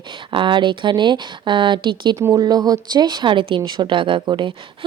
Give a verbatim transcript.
আর এখানে টিকিট মূল্য হচ্ছে সাড়ে তিনশো টাকা করে।